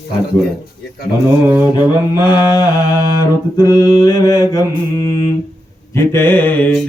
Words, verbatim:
मनोजवं मारुततुल्यवेगं जितेन्द्रियं